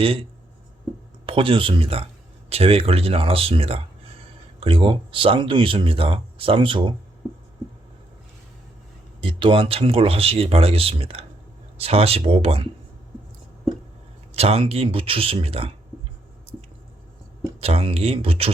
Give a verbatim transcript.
포진수입니다. 제외에 걸리지는 않았습니다. 그리고 쌍둥이수입니다. 쌍수. 이 또한 참고를 하시기 바라겠습니다. 사십오 번 장기 무출수입니다. 장기 무출